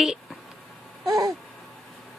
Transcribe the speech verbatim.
Eight.